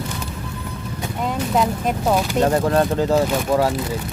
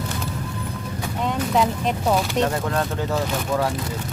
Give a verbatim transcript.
And then ito, lagay ko na lang ito dito, ito four hundred.